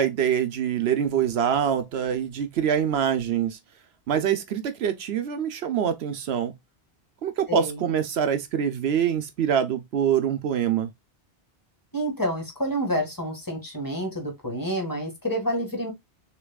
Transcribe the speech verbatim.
a ideia de ler em voz alta e de criar imagens, mas a escrita criativa me chamou a atenção. Como que eu posso Sei. começar a escrever inspirado por um poema? Então, escolha um verso ou um sentimento do poema e escreva livremente